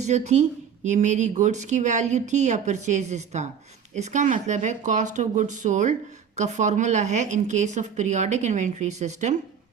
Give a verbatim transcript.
जो थी ये मेरी गुड्स की वैल्यू थी या परचेजेस था। इसका मतलब है कॉस्ट ऑफ गुड्स सोल्ड का फॉर्मूला है in case of periodic inventory system